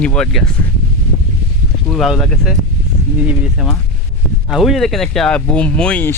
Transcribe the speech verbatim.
বট গাছ খুবই ভালো লাগেছে নিরিবিলি শ্যামা। আর ওই যে দেখেন একটা মহিষ